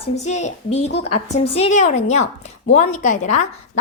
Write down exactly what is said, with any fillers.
아침 시, 미국 아침 시리얼은요, 뭐합니까 얘들아?